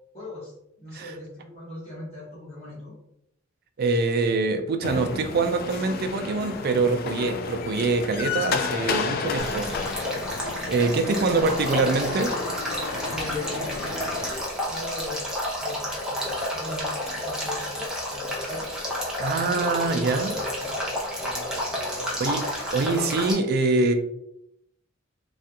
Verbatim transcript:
Juegos, no sé, estoy jugando últimamente harto Pokémon y tú. Eh, pucha, no estoy jugando actualmente Pokémon, pero lo jugué, lo jugué caleta hace mucho tiempo. Eh, ¿qué estoy jugando particularmente? Eh, juego eh, Pokémon X y Ah, ya. eh, Oye, oye, sí, eh,